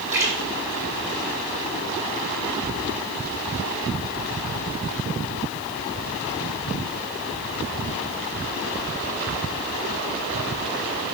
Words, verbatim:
(no speech)